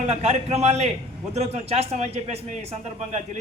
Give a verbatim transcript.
కార్యక్రమాల్ని ఉధృతం చేస్తామని చెప్పేసి మీ సందర్భంగా తెలియ